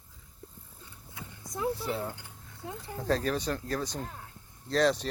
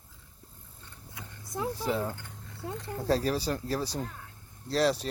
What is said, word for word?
So, okay, give it some, give it some, yes,